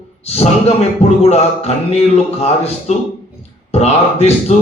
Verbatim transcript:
సంఘం ఎప్పుడు కూడా కన్నీళ్లు కారుస్తూ ప్రార్థిస్తూ